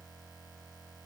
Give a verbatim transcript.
(no speech)